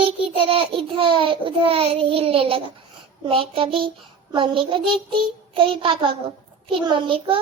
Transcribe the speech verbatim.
की तरह इधर उधर हिलने लगा। मैं कभी मम्मी को देखती, कभी पापा को, फिर मम्मी को